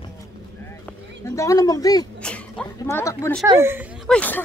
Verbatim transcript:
Nandaan naman, be. Tumatakbo na siya. Wait lang.